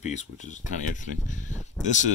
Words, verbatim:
piece, which is kind of interesting. This is